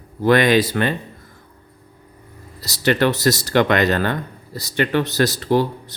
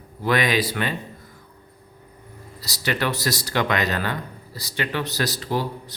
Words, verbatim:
वह है इसमें स्टेटोसिस्ट का पाया जाना। स्टेटोसिस्ट को